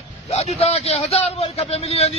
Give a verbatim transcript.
अॼु तव्हांखे हज़ार रुपया खपे मिली वेंदी।